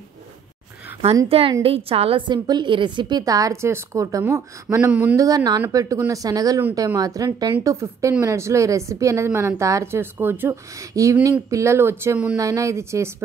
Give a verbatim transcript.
అంతే అండి, చాలా సింపుల్ ఈ రెసిపీ తయారు చేసుకోవటము. మనం ముందుగా నానబెట్టుకున్న శనగలు ఉంటే మాత్రం టెన్ టు ఫిఫ్టీన్ మినిట్స్లో ఈ రెసిపీ అనేది మనం తయారు చేసుకోవచ్చు. ఈవినింగ్ పిల్లలు వచ్చే ముందైనా ఇది చేసి